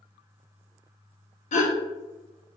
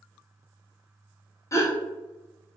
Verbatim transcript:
(no speech)